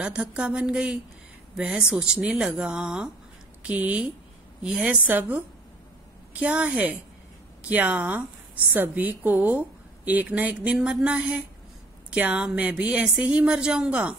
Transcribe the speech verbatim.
धक्का बन गई। वह सोचने लगा कि यह सब क्या है, क्या सभी को एक न एक दिन मरना है, क्या मैं भी ऐसे ही मर जाऊंगा।